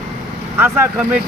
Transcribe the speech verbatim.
Asha committee